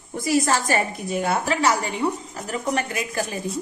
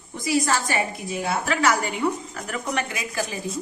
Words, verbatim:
उसी हिसाब से ऐड कीजिएगा। अदरक डाल दे रही हूँ, अदरक को मैं ग्रेट कर ले रही हूँ।